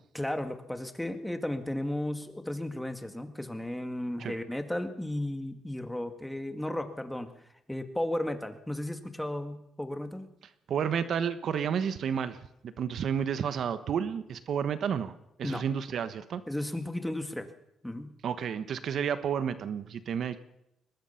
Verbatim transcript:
Claro, lo que pasa es que eh, también tenemos otras influencias, ¿no? Que son en Sí. heavy metal y, y rock, eh, no rock, perdón, eh, power metal. No sé si has escuchado power metal. Power metal, corrígame si estoy mal. De pronto estoy muy desfasado. ¿Tool es power metal o no? Eso es No, industrial, ¿cierto? eso es un poquito industrial. Ujú. Ok, entonces, ¿qué sería power metal? Quíteme ahí.